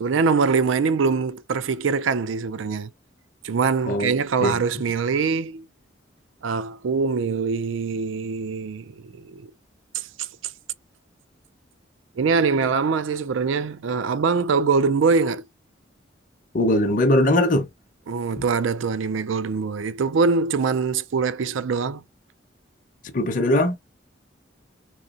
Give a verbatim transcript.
Sebenarnya nomor lima ini belum terfikirkan sih sebenarnya. Cuman kayaknya kalau Oke. harus milih, aku milih ini anime lama sih sebenarnya. Eh, abang tahu Golden Boy nggak? Oh, Golden Boy baru denger tuh. Oh, tuh ada tuh anime Golden Boy. Itu pun cuman sepuluh episode doang. Sepuluh episode doang.